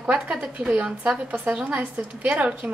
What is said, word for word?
Kładka depilująca wyposażona jest w dwie rolki